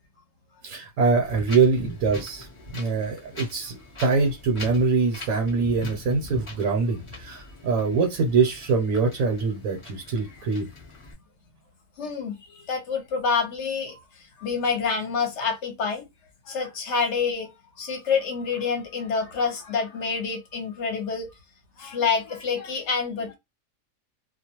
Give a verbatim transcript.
Uh, I really does. Uh, it's tied to memories, family, and a sense of grounding. Uh, what's a dish from your childhood that you still crave? Hmm, that would probably be my grandma's apple pie. Such had a secret ingredient in the crust that made it incredible, flag, flaky and but